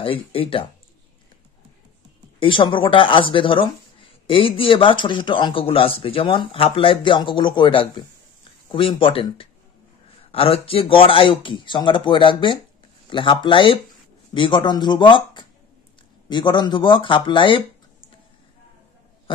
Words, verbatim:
এইটা এই সম্পর্কটা আসবে, ধরো এই দিয়ে এবার ছোট ছোট অঙ্কগুলো আসবে, যেমন হাফ লাইফ দিয়ে অঙ্কগুলো করে রাখবে, খুবই ইম্পর্টেন্ট। আর হচ্ছে গড় আয়ু কি সংজ্ঞাটা পড়ে রাখবে। তাহলে হাফ লাইফ বিঘটন ধ্রুবক, বিঘটন ধ্রুবক হাফ লাইফ